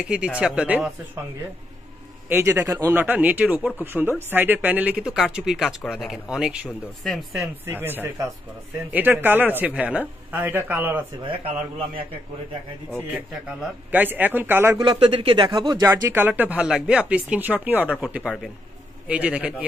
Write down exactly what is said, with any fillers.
দেখিয়ে দিচ্ছি আপনাদের সঙ্গে। এই যে দেখেন ওন্নাটা নেটের উপর খুব সুন্দর, সাইডের প্যানেলে কিন্তু কারচুপির কাজ করা, দেখেন অনেক সুন্দর, সেম সেম সিকোয়েন্সের কাজ করা। সেম এটার কালার আছে ভাইয়া না? হ্যাঁ এটা কালার আছে ভাইয়া, কালারগুলো আমি এক এক করে দেখাই দিচ্ছি। একটা কালার গাইস, এখন কালারগুলো আপনাদেরকে দেখাবো, যার যে কালারটা ভালো লাগবে আপনি স্ক্রিনশট নিয়ে অর্ডার করতে পারবেন। এই যে দেখেন